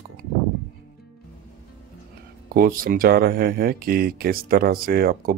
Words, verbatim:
coach समझा रहे हैं कि किस तरह से आपको